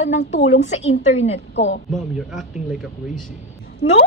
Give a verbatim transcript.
ng tulong sa internet ko. Mom, you're acting like a crazy. No!